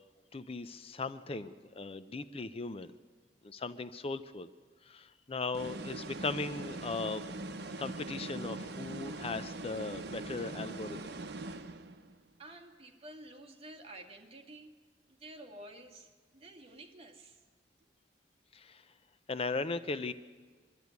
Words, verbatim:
to be something uh, deeply human, something soulful. Now it's becoming a competition of who has the better algorithm. And people lose their identity, their voice, their uniqueness. And ironically,